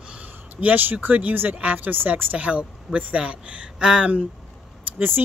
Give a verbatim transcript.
Yes, you could use it after sex to help with that. Um, the C